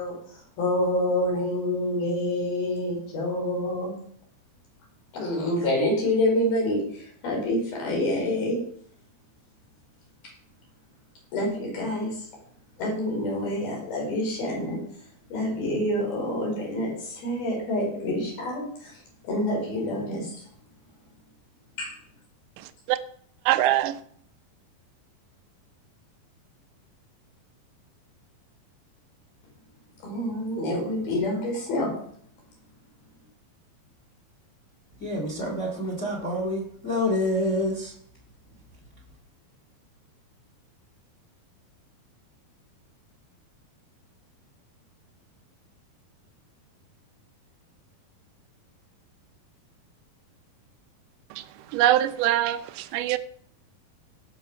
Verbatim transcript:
Gratitude, everybody. Happy Friday. Love you guys. Love you, Noah. Love you, Shannon. Love you, your let's say it right, Risha. And love you, Lotus. Love you, Barbara. And there would be Lotus now. Yeah, we start back from the top, aren't we? Lotus. Lotus love. Are you?